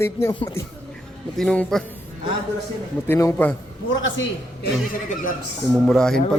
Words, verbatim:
Tape niya, mati matinong pa. Ah, matinong pa. Mura kasi, kaya hindi siya nag-gloves. Mumurahin pa.